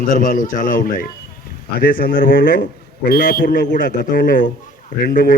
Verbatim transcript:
సందర్భాలు చాలా ఉన్నాయి. అదే సందర్భంలో కొల్లాపూర్లో కూడా గతంలో రెండు మూడు